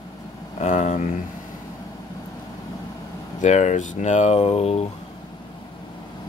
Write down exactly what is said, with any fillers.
Um, there's no